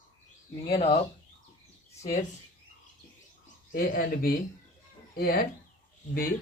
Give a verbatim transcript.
union of sets A and B, A and B